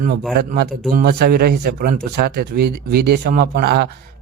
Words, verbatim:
ભારતમાં તો ધૂમ મચાવી રહી છે, પરંતુ સાથે જ વિદેશોમાં પણ આ